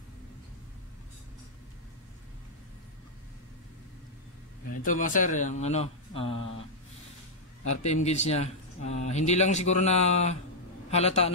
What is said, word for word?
Ito mga sir, yung ano, uh, R P M gauge niya. Uh, hindi lang siguro na halata